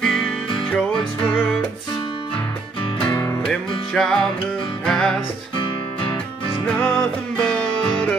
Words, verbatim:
few choice words in my childhood past. There's nothing but